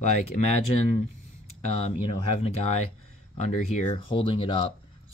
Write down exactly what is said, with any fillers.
Like imagine, um, you know, having a guy under here holding it up